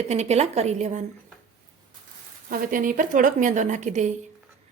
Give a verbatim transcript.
તેને પહેલાં કરી લેવાનું. હવે તેની ઉપર થોડોક મેંદો નાખી દઈએ.